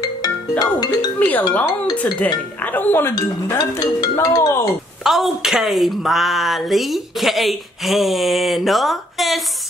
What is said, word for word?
No, leave me alone today. I don't want to do nothing. No. Okay, Molly. Okay, Hannah. Yes.